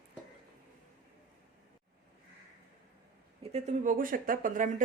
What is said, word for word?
इथे तुम्ही बघू शकता पंधरा मिनिटं